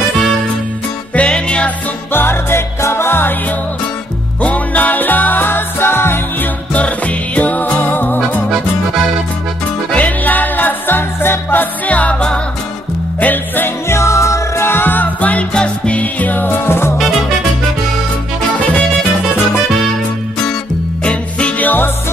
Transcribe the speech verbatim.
Tenía su par de caballos, una laza y un tortillo. En la laza se paseaba el señor Rafael Castillo. Ensilló su